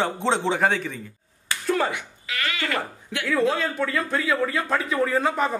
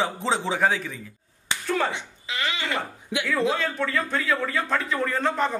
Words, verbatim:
கூட கூட கதைக்கிறீங்க சும்மா சும்மா இனி ஓஎல் பொடியும் பெரிய பொடியும் படிச்ச பொடியும் தான் பார்க்க